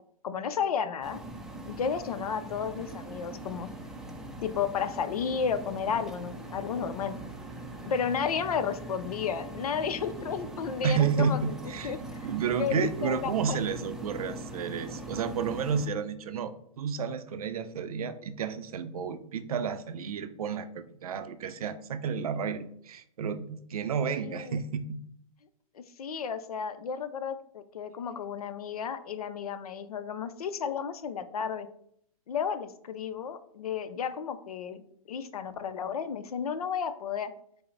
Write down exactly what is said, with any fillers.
como no sabía nada, yo les llamaba a todos mis amigos como tipo para salir o comer algo, ¿no? Algo normal. Pero nadie me respondía, nadie me respondía, era como... ¿Pero qué? ¿Pero cómo se les ocurre hacer eso? O sea, por lo menos si hubieran dicho, no, tú sales con ella ese día y te haces el bowl, pítala a salir, ponla a caminar, lo que sea, sácale la rabia, pero que no venga. Sí, o sea, yo recuerdo que quedé como con una amiga y la amiga me dijo como, sí, salgamos en la tarde. Luego le escribo, de, ya como que lista, ¿no? Para la hora y me dice, no, no voy a poder.